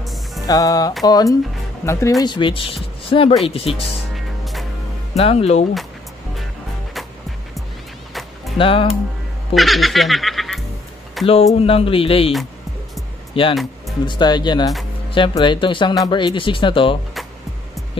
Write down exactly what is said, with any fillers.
uh, on ng three-way switch sa number eighty-six ng low ng putris yan, low ng relay. Yan, gusto tayo dyan ha. Siyempre itong isang number eighty-six na to,